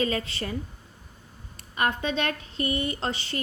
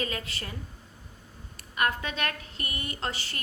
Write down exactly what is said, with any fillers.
election. After that he or she